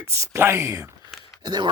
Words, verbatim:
Explain. And then we're